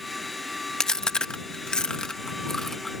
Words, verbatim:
(no speech)